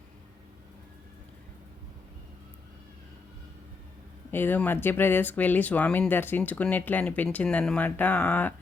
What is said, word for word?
ఏదో మధ్యప్రదేశ్కి వెళ్ళి స్వామిని దర్శించుకున్నట్లు అనిపించింది అన్నమాట.